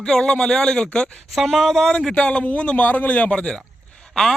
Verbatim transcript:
ഒക്കെ ഉള്ള മലയാളികൾക്ക് സമാധാനം കിട്ടാനുള്ള മൂന്ന് മാർഗ്ഗങ്ങൾ ഞാൻ പറഞ്ഞുതരാം.